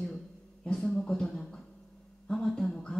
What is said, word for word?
休むことなくあまたの神